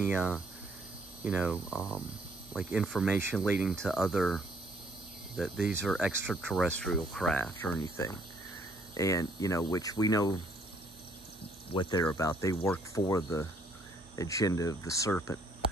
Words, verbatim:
uh, you know, um, like information leading to other, that these are extraterrestrial craft or anything. And, you know, which we know what they're about. They work for the agenda of the serpent.